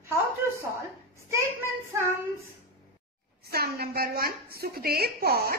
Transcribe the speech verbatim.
How to solve statement sums? Sum number one, Sukhdev bought